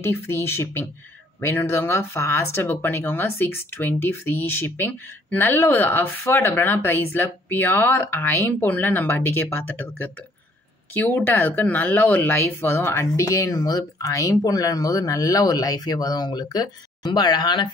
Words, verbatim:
Free shipping. வேணுன்றவங்க ஃபாஸ்ட்டாக book பண்ணிக்கோங்க. Six twenty free shipping. நல்ல ஒரு அஃபோர்டபுளான ப்ரைஸில் பியோர் ஐம்பொன்னில் நம்ம அடிக்கை பார்த்துட்டு இருக்கிறது க்யூட்டாக இருக்குது. நல்ல ஒரு லைஃப் வரும். அடிக்கைன்னும் போது ஐம்பொன்னும் போது நல்ல ஒரு லைஃபே வரும் உங்களுக்கு. ரொம்ப அழகான